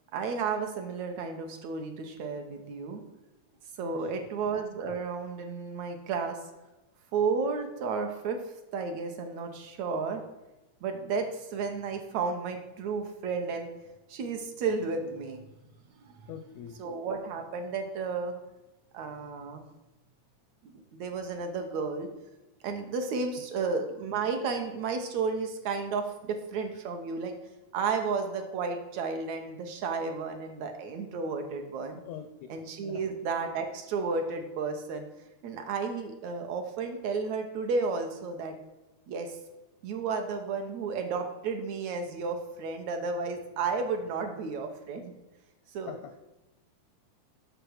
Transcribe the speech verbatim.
I have a similar kind of story to share with you. So it was around in my class fourth or fifth, I guess, I'm not sure. But that's when I found my true friend, and she is still with me. Okay. So what happened that uh, uh, there was another girl, and the same s- uh, my kind my story is kind of different from you. Like, I was the quiet child and the shy one and the introverted one, Okay. and she Yeah. is that extroverted person. And I uh, often tell her today also that yes, you are the one who adopted me as your friend, otherwise I would not be your friend. So